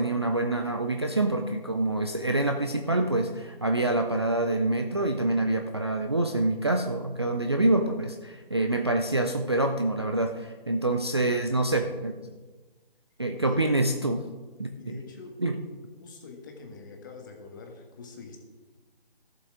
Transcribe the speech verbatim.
tenía una buena ubicación porque como era en la principal, pues había la parada del metro y también había parada de bus. En mi caso, acá donde yo vivo, pues eh, me parecía súper óptimo, la verdad. Entonces, no sé, ¿qué, qué opines tú? De hecho, justo ahorita que me acabas de acordar, justo y